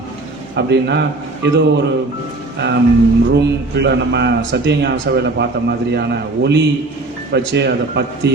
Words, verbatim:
அப்படின்னா ஏதோ ஒரு ரூம்குள்ளே நம்ம சத்தியஞான சபையில் பார்த்த மாதிரியான ஒளி வச்சு அதை பற்றி